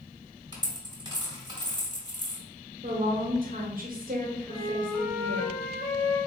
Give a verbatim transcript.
For a long time she stared at her face in the mirror.